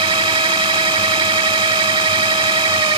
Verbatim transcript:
(no speech)